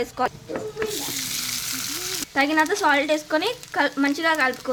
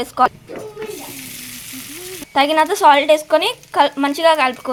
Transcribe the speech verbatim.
వేసుకోవాలి. తగినంత సాల్ట్ వేసుకొని మంచిగా కలుపుకో.